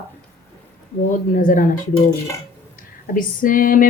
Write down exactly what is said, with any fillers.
बहुत नज़र आना शुरू हो गया। अब इसमें